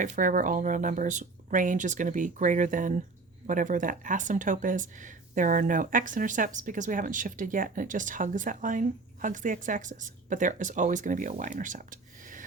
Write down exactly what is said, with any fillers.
forever all real numbers range is going to be greater than whatever that asymptote is. There are no x-intercepts because we haven't shifted yet, and it just hugs that line, hugs the x-axis, but there is always going to be a y-intercept.